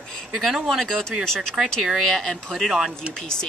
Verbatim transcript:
You're going to want to go through your search criteria and put it on U P C.